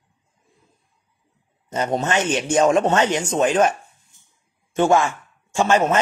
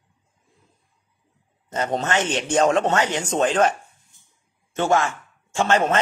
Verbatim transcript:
นะผมให้เหรียญเดียวแล้วผมให้เหรียญสวยด้วยถูกป่ะทำไมผมให้